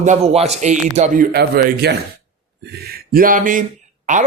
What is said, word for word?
never watch A E W ever again. You know what I mean?